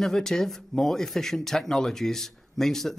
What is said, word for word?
Innovative, more efficient technologies means that